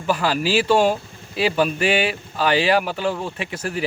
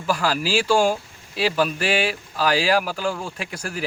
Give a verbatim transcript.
ਬਹਾਨੀ ਤੋਂ ਇਹ ਬੰਦੇ ਆਏ ਆ, ਮਤਲਬ ਉੱਥੇ ਕਿਸੇ ਦੀ